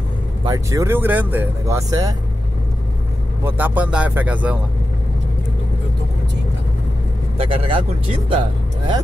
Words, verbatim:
Partiu o Rio Grande. O negócio é botar pra andar, F H zão lá. Eu tô, eu tô com tinta. Tá carregado com tinta? É?